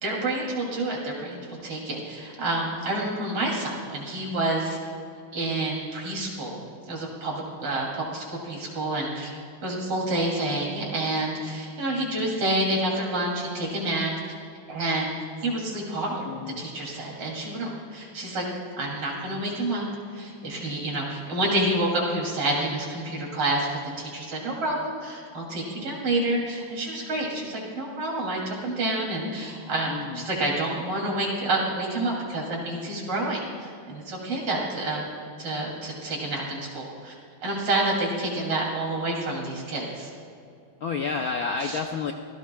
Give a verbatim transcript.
Their brains will do it, their brains will take it. Um, I remember my son when he was in preschool. It was a public uh, public school preschool, and it was a full day thing. And you know, he'd do his day. They'd have their lunch. He'd take a nap, and he would sleep hard. The teacher said, and she wouldn't. She's like, "I'm not going to wake him up if he, you know." And one day he woke up. He was sad he missed computer class, but the teacher said, "No problem. I'll take you down later." And she was great. She was like, "No problem." I took him down, and um, she's like, "I don't want to wake uh, wake him up because that means he's growing, and it's okay that." Uh, to to take a nap in school. And I'm sad that they've taken that all away from these kids. Oh yeah, I, I definitely